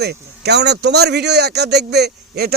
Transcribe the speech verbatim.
কেননা তোমার ভিডিও একা দেখবে এটা